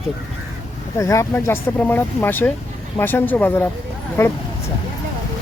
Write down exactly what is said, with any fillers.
आता ह्या आपल्याला जास्त प्रमाणात मासे माशांचो बाजारात फळ